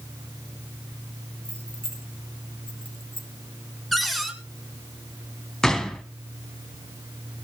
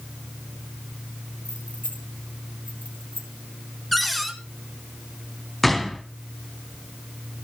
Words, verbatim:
(no speech)